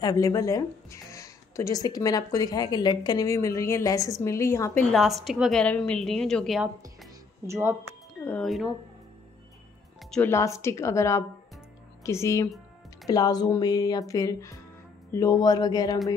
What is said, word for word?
Available है। तो जैसे कि मैंने आपको दिखाया कि लटकनें भी मिल रही हैं, लेसेस मिल रही है, यहाँ पे लास्टिक वगैरह भी मिल रही हैं जो कि आप जो आप यू नो जो लास्टिक अगर आप किसी प्लाज़ो में या फिर लोअर वगैरह में